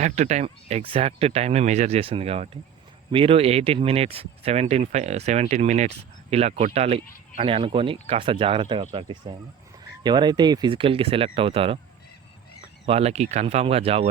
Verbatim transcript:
Exact time exact టైంని measure చేస్తుంది కాబట్టి మీరు eighteen minutes seventeen five seventeen minutes ఇలా కొట్టాలి అని అనుకొని కాస్త జాగ్రత్తగా ప్రాక్టీస్ చేయండి. ఎవరైతే ఈ ఫిజికల్కి సెలెక్ట్ అవుతారో వాళ్ళకి కన్ఫామ్గా జాబ్